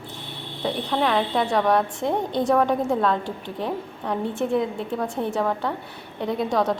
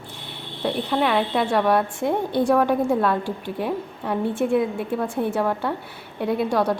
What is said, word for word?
তো এখানে আরেকটা জবা আছে, এই জবাটা কিন্তু লাল টুকটুকে, আর নিচে যে দেখতে পাচ্ছেন এই জবাটা, এটা কিন্তু অতটা